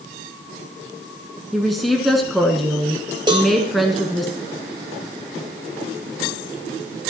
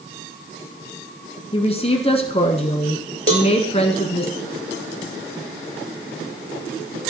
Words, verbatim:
He received us cordially, and made friends with Mister